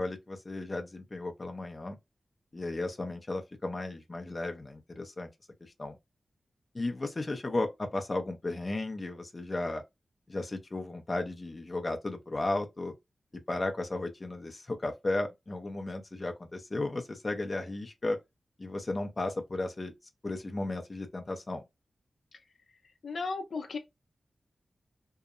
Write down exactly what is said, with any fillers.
ali que você já desempenhou pela manhã, e aí a sua mente ela fica mais mais leve, né, interessante essa questão. E você já chegou a passar algum perrengue? Você já já sentiu vontade de jogar tudo para o alto e parar com essa rotina desse seu café? Em algum momento isso já aconteceu ou você segue ali à risca e você não passa por essas por esses momentos de tentação? Não, porque